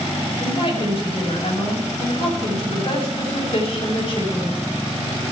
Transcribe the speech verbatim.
Good night, little dear Emma, and comfort to the best of your fish and the children.